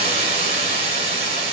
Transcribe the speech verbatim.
(no speech)